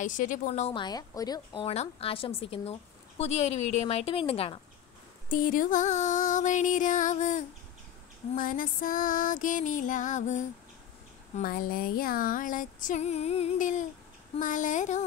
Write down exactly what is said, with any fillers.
ഐശ്വര്യപൂർണവുമായ ഒരു ഓണം ആശംസിക്കുന്നു. പുതിയൊരു വീഡിയോയുമായിട്ട് വീണ്ടും കാണാം. തിരുവാവണിരാവ് മനസാകെ നിലാവ് മലയാള ചുണ്ടിൽ മലരോ